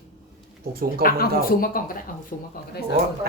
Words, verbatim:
หกสูงเก้าหมื่นเก้าหกสูงมาก่อนก็ได้เอาหกสูงมาก่อนก็ได้สามหมื่น